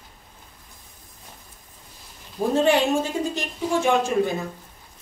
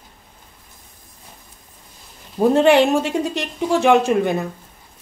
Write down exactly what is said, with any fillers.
বন্ধুরা এর মধ্যে কিন্তু একটুকু জল চলবে না।